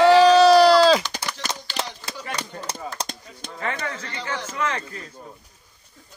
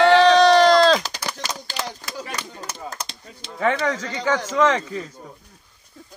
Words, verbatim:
Eh, non dice che cazzo è questo?